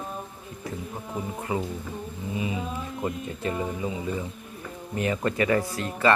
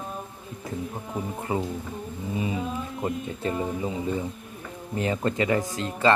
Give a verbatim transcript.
ถึงพระคุณครูคนจะเจริญรุ่งเรืองเมียก็จะได้สีกะ